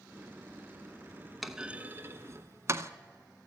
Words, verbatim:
(no speech)